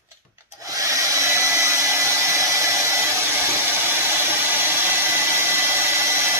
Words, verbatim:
(no speech)